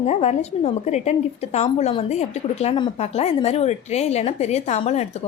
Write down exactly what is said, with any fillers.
வரலட்சுமி நோம்புக்கு return gift தாம்பூலம் வந்து எப்படி கொடுக்கலாம்னு நம்ம பார்க்கலாம். இந்த மாதிரி ஒரு ட்ரே இல்லைன்னா பெரிய தாம்பூலம் எடுத்துக்கோங்க.